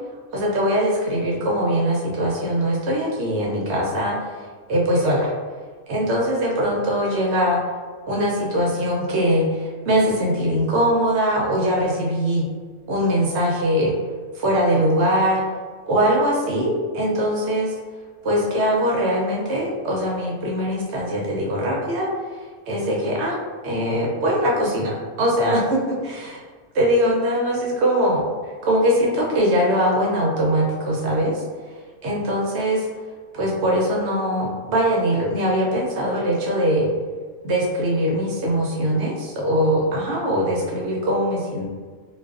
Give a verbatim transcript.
O sea, te voy a describir como bien la situación, ¿no? Estoy aquí en mi casa, eh, pues sola. Entonces de pronto llega una situación que me hace sentir incómoda o ya recibí un mensaje fuera de lugar o algo así. Entonces, pues, ¿qué hago realmente? O sea, mi primera instancia, te digo rápida, es de que, ah, eh, voy a la cocina. O sea, te digo, nada más es como, como que siento que ya lo hago en automático, ¿sabes? Entonces, pues por eso no, vaya, ni, ni había pensado el hecho de describir mis emociones o, ajá, o describir cómo me siento.